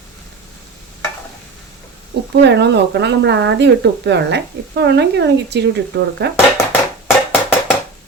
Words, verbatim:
ഉപ്പ് വേണമെന്ന് നോക്കണം. നമ്മൾ ആദ്യം ഇട്ട് ഉപ്പേ ഉള്ളേ. ഇപ്പോൾ വേണമെങ്കിൽ വേണമെങ്കിൽ ഇച്ചിരി കൂടി ഇട്ട് കൊടുക്കാം.